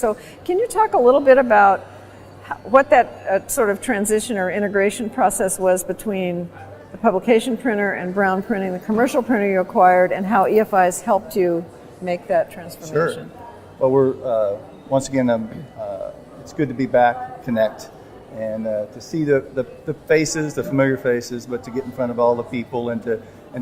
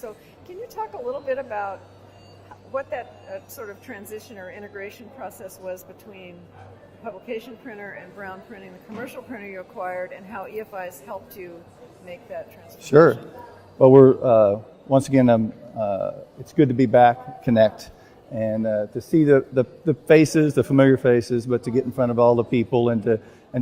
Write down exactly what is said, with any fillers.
So can you talk a little bit about what that uh, sort of transition or integration process was between the publication printer and Brown Printing, the commercial printer you acquired, and how E F I has helped you make that transformation? Sure. Well, we're, uh, once again, I'm, uh, it's good to be back, connect, and uh, to see the, the, the faces, the familiar faces, but to get in front of all the people and to